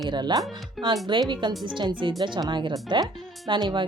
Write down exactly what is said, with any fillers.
ಇರಲ್ಲ. ಆ gravy consistency ಇದ್ದರೆ ಚೆನ್ನಾಗಿರುತ್ತೆ. ನಾನು ಇವಾಗ